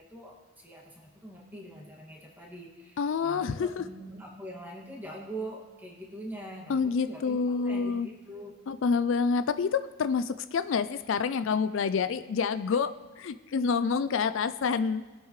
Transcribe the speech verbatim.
Itu si atasan aku tuh ngerti dengan cara ngecap tadi. Nah, Oh. terus temen-temen aku yang lain tuh jago kayak gitunya. Nah, Oh aku tuh nggak gitu. pinter kayak gitu-gitu. Oh paham banget. Tapi itu termasuk skill nggak sih sekarang yang kamu pelajari? Jago ngomong ke atasan.